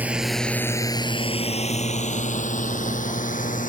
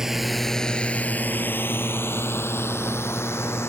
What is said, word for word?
(no speech)